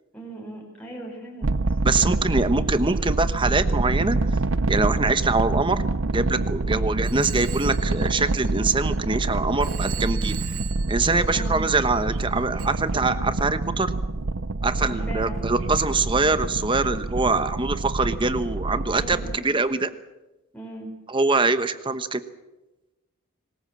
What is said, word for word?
امم ايوه فهمت. بس ممكن ممكن ممكن بقى في حالات معينه، يعني لو احنا عشنا على القمر، جايب لك جا- هو جا- الناس جايبوا لك شكل الانسان ممكن يعيش على القمر بعد كام جيل. الانسان هيبقى شكله عامل زي الع... ك- عارفه انت عارفه هاري بوتر؟ عارفه ال- عارفاه. القزم الصغير الصغير اللي هو عمود الفقري جاله عنده قتب كبير قوي ده، امم هو هيبقى شكله عامل كده.